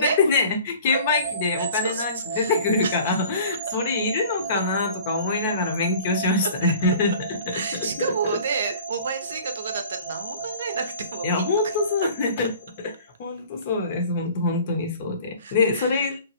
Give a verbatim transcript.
でね、券売機でお金の話出てくるから、それいるのかなとか思いながら勉強しましたね。しかもね、モバイルスイカとかだったら何も考えなくても。いや、ほんとそうね。ほんとそうです。ほんと、ほんとにそうで。で、それ